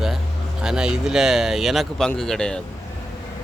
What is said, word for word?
ஆனால் இதில் எனக்கு பங்கு கிடையாது.